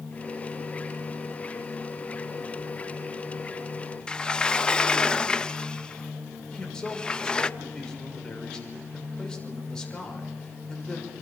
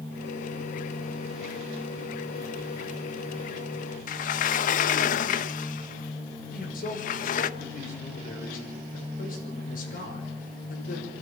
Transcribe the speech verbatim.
Keep self-destructive these little areas and place them in the sky. And then